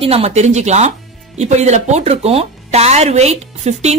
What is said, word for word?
நம்ம தெரிஞ்சுக்கலாம். இப்போ இதுல போட்டிருக்கோம் டயர் வெயிட் fifteen